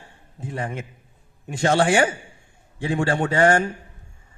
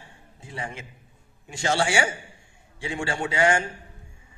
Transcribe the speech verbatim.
di langit. Insya Allah ya. Jadi mudah-mudahan